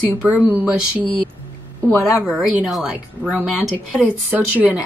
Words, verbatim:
super mushy, whatever, you know, like romantic. But it's so true, and